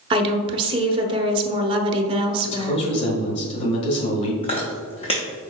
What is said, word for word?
I don't perceive that there is more levity than elsewhere. Its close resemblance to the medicinal leaf